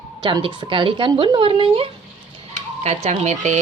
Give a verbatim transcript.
Cantik sekali kan Bun warnanya? Kacang mete